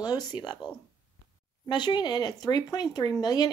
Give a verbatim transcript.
below sea level. Measuring in at three point three million